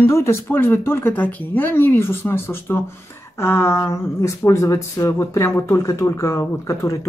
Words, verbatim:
Рекомендуют использовать только такие. Я не вижу смысла, что а, использовать вот прям вот только-только, вот, которые